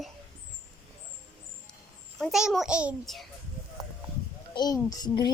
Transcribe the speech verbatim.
Unsay mo age? Age grade